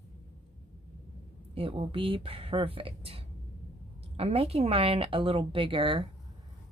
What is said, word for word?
it will be perfect. I'm making mine a little bigger